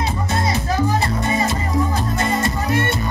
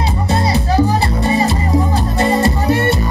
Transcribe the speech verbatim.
Vamos a bailar, vamos a bailar, vamos a bailar.